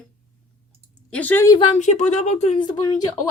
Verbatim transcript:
Jeżeli wam się podobał, to nie zapomnijcie o